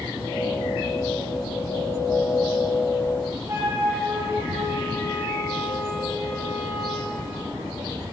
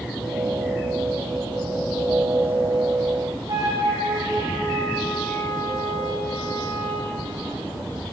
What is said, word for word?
(no speech)